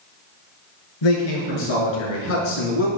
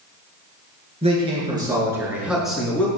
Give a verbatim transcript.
They came from solitary huts in the wilderness.